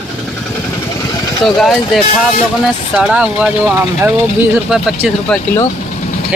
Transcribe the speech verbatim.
तो गाइस देखा आप लोगों ने, सड़ा हुआ जो आम है वो बीस रुपये पच्चीस रुपये किलो